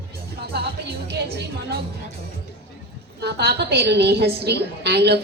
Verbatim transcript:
మా పాప యూకేజీ మనోజ్ఞ. మా పాప పేరు నేహశ్రీ. ఆంగ్లో